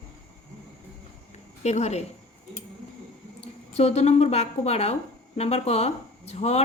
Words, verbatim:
এ ঘরে। চৌদ্দ নম্বর বাক্য বাড়াও। নাম্বার ক, ঝড়